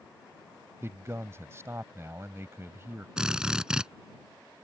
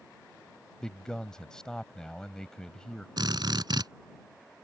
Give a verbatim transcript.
Big guns had stopped now, and they could hear